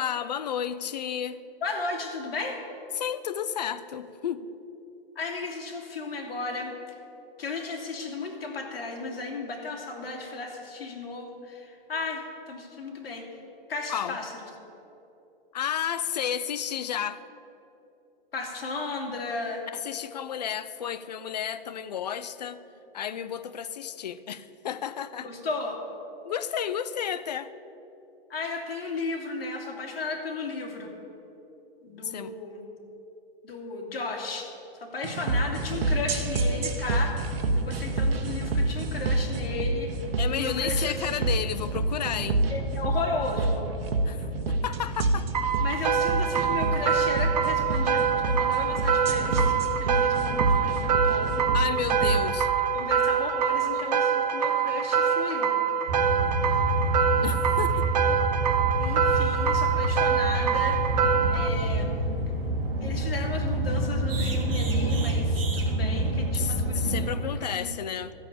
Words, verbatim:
Olá, boa noite. Boa noite, tudo bem? Sim, tudo certo. A amiga assistiu um filme agora, que eu já tinha assistido muito tempo atrás, mas aí me bateu uma saudade, fui lá assistir de novo. Ai, tô me sentindo muito bem. Caixa de Pássaros. Ah, sei, assisti já. Com a Sandra. Assisti com a mulher, foi, que minha mulher também gosta, aí me botou pra assistir. Gostou? Gostei, gostei até. Ah, eu tenho um livro, né? Eu sou apaixonada pelo livro. Do, Você... do Josh. Sou apaixonada, tinha um crush nele, tá? Eu gostei tanto do livro que eu tinha um crush nele. É meio, eu nem sei a cara dele, vou procurar, hein? É horroroso. Mas eu sinto assim que o meu crush era correspondido. Eu mandava mensagem pra ele. Ai, meu Deus. Conversava horrores, então eu sinto que o meu crush fluiu. Enfim, sou apaixonada. É... Eles fizeram umas mudanças no filme ali, mas tudo bem, porque tinha umas coisas. Sempre acontece, né?